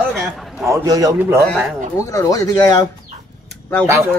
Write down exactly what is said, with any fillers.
Ủa chưa vô nhóm lửa bạn. Uống cái đôi đũa vậy thấy ghê không? Đâu đâu